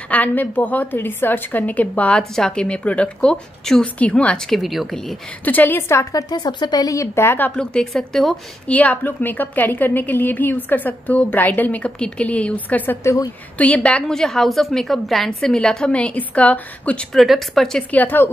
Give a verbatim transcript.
And मैं बहुत research करने के बाद जाके मैं प्रोडक्ट को चूज की हूँ आज के वीडियो के लिए। तो चलिए स्टार्ट करते हैं। सबसे पहले ये बैग आप लोग देख सकते हो, ये आप लोग मेकअप कैरी करने के लिए भी यूज कर सकते हो, ब्राइडल मेकअप किट के लिए यूज कर सकते हो। तो ये बैग मुझे हाउस ऑफ मेकअप ब्रांड से मिला था, मैं इसका कुछ प्रोडक्ट्स परचेस किया था,